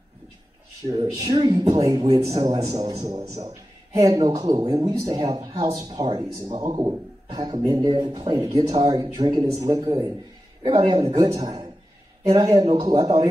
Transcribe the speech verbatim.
Sure, sure you played with so-and-so and so-and-so. Had no clue. And we used to have house parties, and my uncle would pack them in there, playing the guitar, drinking his liquor, and everybody having a good time. And I had no clue. I thought